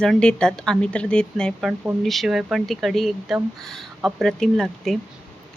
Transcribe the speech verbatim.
जण देतात, आम्ही तर देत नाही, पण फोडणीशिवाय पण ती कढी एकदम अप्रतिम लागते.